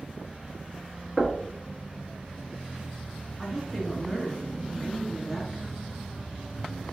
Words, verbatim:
I hope they don't hurt.